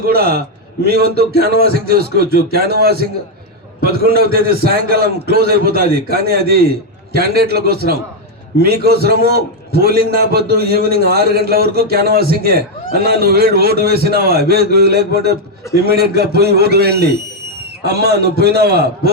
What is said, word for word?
కూడా మీ వంతు క్యాన్వాసింగ్ చేసుకోవచ్చు. క్యాన్వాసింగ్ పదకొండవ తేదీ సాయంకాలం క్లోజ్ అయిపోతుంది, కానీ అది క్యాండిడేట్ల కోసం. మీకోసము పోలింగ్ నాపద్దు ఈవినింగ్ ఆరు గంటల వరకు క్యాన్వాసింగే. అన్న నువ్వు వేడు ఓటు వేసినావా, లేకపోతే ఇమ్మీడియట్ గా పోయి ఓటు వేయండి. అమ్మ నువ్వు పోయినావా.